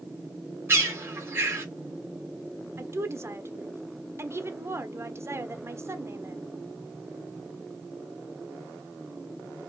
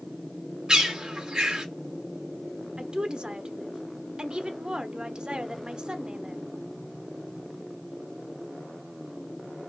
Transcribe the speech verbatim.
I do desire to live, and even more do I desire that my son may live.